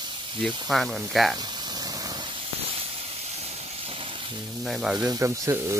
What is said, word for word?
giếng khoan còn cạn. Thì hôm nay Bảo Dương tâm sự